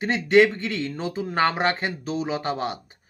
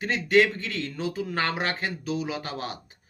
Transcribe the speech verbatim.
তিনি দেবগিরি নতুন নাম রাখেন দৌলতাবাদ।